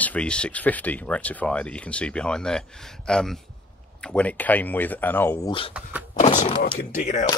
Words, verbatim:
V six fifty rectifier that you can see behind there. Um, when it came with an old, let's see if I can dig it out